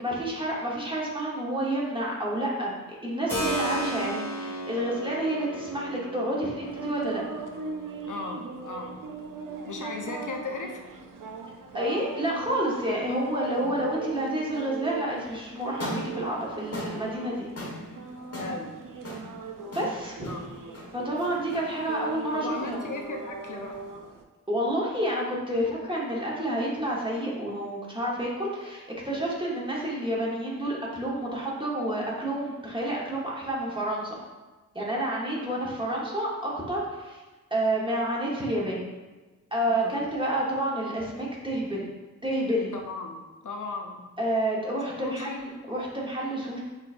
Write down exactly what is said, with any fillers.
ما فيش حاجة ما فيش حاجة اسمها إن هو يمنع أو لأ، الناس اللي هنا عايشة يعني الغسلانة هي اللي تسمح لِك تقعدي في الحتة دي والّا لأ؟ آه، آه. مش عايزاك يعني تقرفي؟ إيه؟ لأ خالص، يعني هو لو هو لو أنتِ اللي هتأذي الغسلان لأ أنتِ مش مرحب بيكِ في الع في المدينة دي. بس، فطبعًا دي كانت حاجة أول مرة طب أشوفها. عملتِ إيه في الأكل بقى؟ والله أنا كنت فاكرة إن الأكل هيطلع سيء وما كنتش هاعرف آكل، اكتشفت إن الناس اليابانيين دول أكلهم متحضّر وأكلهم تخيّلي أكلهم أحلى من فرنسا، يعني أنا عانيت وأنا في فرنسا أكتر آآ ما عانيت في اليابان. آآ إمم. كلت بقى طبعًا الأسماك تهبل، تهبل. طبعًا، طبعًا. آآ ت رُحت محل رُحت محل سوشي